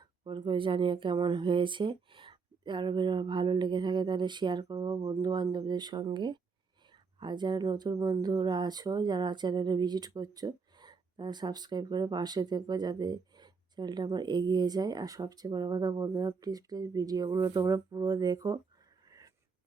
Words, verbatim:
Phone করে জানিয়ে কেমন হয়েছে। আরও ভিডিও ভালো লেগে থাকে তাহলে শেয়ার করবো বন্ধুবান্ধবদের সঙ্গে। আর যারা নতুন বন্ধুরা আছো, যারা চ্যানেলে ভিজিট করছো, তারা সাবস্ক্রাইব করে পাশে থেকো যাতে চ্যানেলটা আমার এগিয়ে যায়। আর সবচেয়ে বড়ো কথা বন্ধুরা, প্লিজ প্লিজ ভিডিওগুলো তোমরা পুরো দেখো,